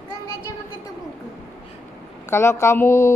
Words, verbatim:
Kalau kamu